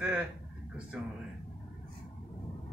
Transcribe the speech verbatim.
Questo